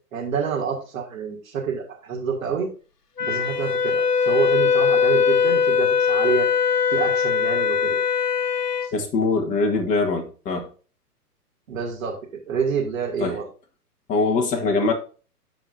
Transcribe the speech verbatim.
يعني ده اللي أنا لقطته الصراحة، يعني مش فاكر أحداث بالضبط أوي، بس الحاجات اللي أنا فاكرها. فهو فيلم بصراحة جامد جدًا، فيه graphics عالية، فيه أكشن جامد وكده. اسمه Ready Player One. آه. بالضبط كده، Ready Player طيب. إيه one. هو بُص إحنا جمّعنا